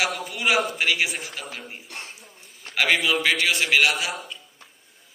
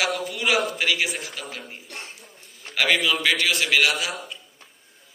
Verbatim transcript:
को पूरा तरीके से खत्म कर दिया। अभी मैं उन बेटियों से मिला था,